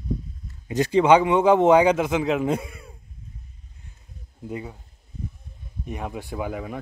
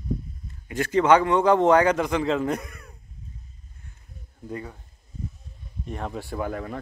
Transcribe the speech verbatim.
जिसके भाग में होगा वो आएगा दर्शन करने। देखो यहाँ पे शिवालय बना